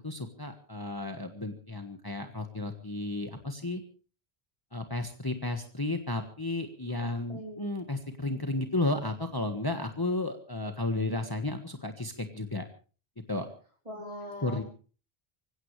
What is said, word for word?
Aku suka, eee, ben yang kayak roti-roti apa sih, eee, pastry-pastry tapi yang, Oke. mmm, pastry kering-kering gitu loh atau kalau enggak aku, eee, kalau dari rasanya aku suka cheesecake juga, gitu. Wah.